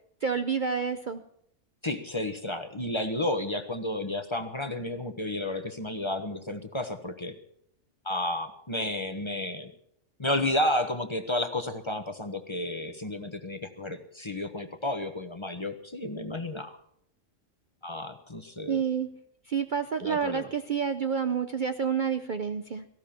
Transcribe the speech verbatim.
Se olvida de eso. Sí, se distrae y le ayudó, y ya cuando ya estábamos grandes, me dijo como que: "Oye, la verdad que sí me ayudaba como que estar en tu casa porque, ah, me me me olvidaba como que todas las cosas que estaban pasando, que simplemente tenía que escoger si vivo con mi papá o vivo con mi mamá". Y yo: "Sí, me imaginaba". Ah, entonces, Sí, sí pasa, no hay la verdad es problema. que sí ayuda mucho, sí hace una diferencia.